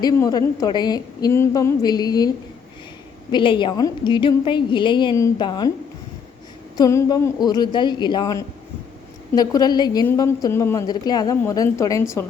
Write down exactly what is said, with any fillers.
அடிமுரண் தொடை இன்பம் விழியின் விளையான் இடும்பை இளையன்பான் துன்பம் ஒருதல் இலான். இந்த குறளில் இன்பம் துன்பம் வந்திருக்குல்லையே, அதான் முரண் தொடைன்னு சொல்கிறோம்.